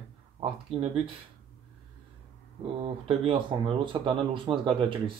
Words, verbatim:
ათკინებით ხვდებიან ხოლმე, როცა დანა ლურსმანს გადაჭრის.